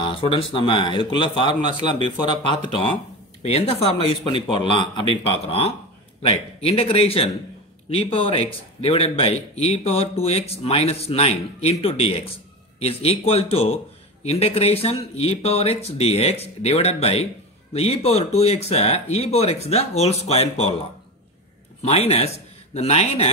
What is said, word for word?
Students நம்ம இதுக்குள்ள ஃபார்முலாஸ்லாம் பிஃபோரா பார்த்துட்டோம். இப்போ எந்த ஃபார்முலா யூஸ் பண்ணி போடலாம் அப்படின்னு பார்க்குறோம். Right, integration e power x divided by e power two x minus nine into dx is equal to integration e power x dx divided by the e power two x e power x the whole square போடலாம் minus the nine